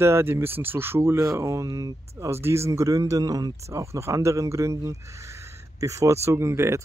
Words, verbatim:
die müssen zur Schule, und aus diesen Gründen und auch noch anderen Gründen bevorzugen wir etwas